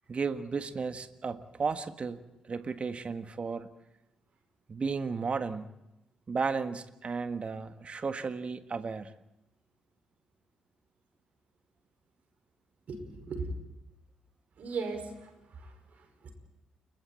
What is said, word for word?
give business a positive reputation for being modern, balanced, and uh, socially aware. Yes,